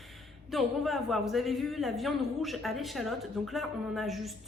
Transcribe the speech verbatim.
Donc on va avoir, vous avez vu la viande rouge à l'échalote, donc là on en a juste